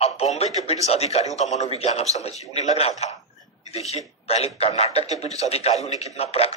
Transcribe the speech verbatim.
अब बॉम्बे के ब्रिटिश अधिकारियों का मनोविज्ञान आप समझिए, उन्हें लग रहा था कि देखिए पहले कर्नाटक के ब्रिटिश अधिकारियों ने कितना